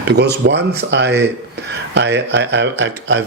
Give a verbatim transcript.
Because once I, I, I, I, I've